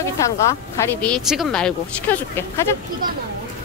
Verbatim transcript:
비탄 거 가리비 지금 말고 시켜줄게. 가자.